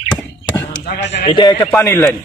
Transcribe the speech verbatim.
এটা একটা পানির লাইন।